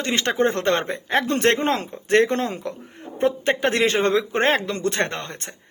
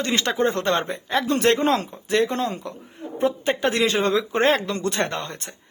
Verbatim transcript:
জিনিসটা করে ফেলতে পারবে, একদম যে কোনো অঙ্ক যে কোনো অঙ্ক প্রত্যেকটা জিনিস এভাবে করে একদম গুছায় দেওয়া হয়েছে।